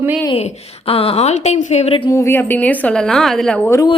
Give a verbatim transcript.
All time favourite movie அப்படின்னே சொல்லலாம். அதில் ஒரு